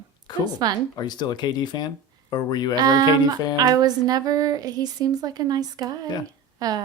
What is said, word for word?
Cool. It was fun. Are you still a K D fan? Or were you ever um, a K D fan? I was never. He seems like a nice guy. Yeah.